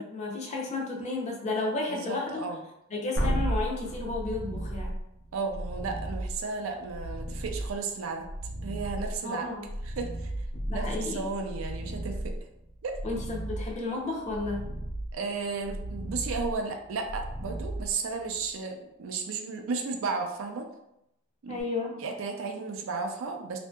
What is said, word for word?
ما فيش حاجة اسمها انتوا اتنين بس، ده لو واحد بالظبط لوحده اه. هيكسل يعمل مواعين كتير وهو بيطبخ يعني. اه ما هو لا، انا بحسها لا، ما, ما تفرقش خالص في العدد، هي نفس العك. اه ده نفس حقيقي. الصواني يعني مش هتفرق. وانتي طب بتحبي المطبخ ولا؟ آه، بصي هو لا لا برضو، بس انا مش مش مش مش مش بعرف، فاهمه؟ ايوه. في اكلات عادي مش بعرفها بس